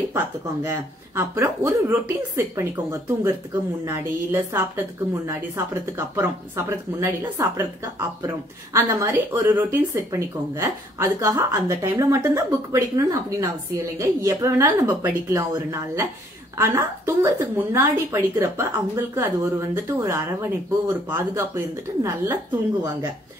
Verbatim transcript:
பாத்துக்கோங்க. அப்புறம் ஒரு ரொட்டீன் செட் பண்ணிக்கோங்க. தூங்குறதுக்கு முன்னாடி இல்ல சாப்பிட்டதுக்கு முன்னாடி, சாப்பிடறதுக்கு அப்புறம், சாப்பிடறதுக்கு முன்னாடி இல்ல சாப்பிடறதுக்கு அப்புறம், அந்த மாதிரி ஒரு ரொட்டீன் செட் பண்ணிக்கோங்க. அதுக்காக அந்த டைம்ல மட்டும்தான் புக் படிக்கணும்னு அப்படின்னு அவசியம் இல்லைங்க. எப்ப வேணாலும் நம்ம படிக்கலாம் ஒரு நாள்ல. ஆனா தூங்குறதுக்கு முன்னாடி படிக்கிறப்ப அவங்களுக்கு அது ஒரு வந்துட்டு ஒரு அரவணைப்பு, ஒரு பாதுகாப்பு இருந்துட்டு நல்லா தூங்குவாங்க.